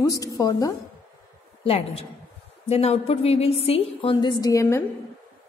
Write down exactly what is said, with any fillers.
used for the ladder. Then output we will see on this D M M.